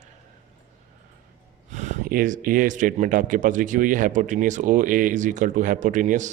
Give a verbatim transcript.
ये ये स्टेटमेंट आपके पास लिखी हुई है, हैपोटेनियस ओ ए इज इक्वल टू हैपोटेनियस